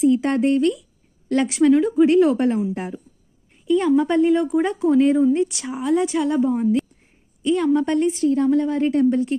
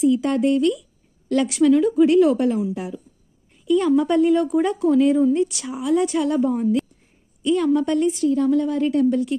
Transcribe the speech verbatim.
సీతాదేవి లక్ష్మణుడు గుడి లోపల ఉంటారు. ఈ అమ్మపల్లిలో కూడా కోనేరు ఉంది, చాలా చాలా బాగుంది. ఈ అమ్మపల్లి శ్రీరాముల వారి టెంపుల్కి